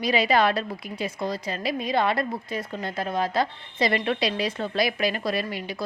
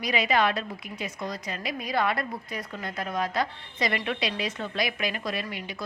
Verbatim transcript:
మీరైతే order booking చేసుకోవచ్చండి. మీరు ఆర్డర్ బుక్ చేసుకున్న తర్వాత సెవెన్ టు టెన్ డేస్ లోపల ఎప్పుడైనా కొరియర్ మీ ఇంటికి